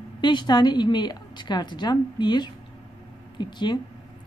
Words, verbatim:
beş tane ilmeği çıkartacağım. bir iki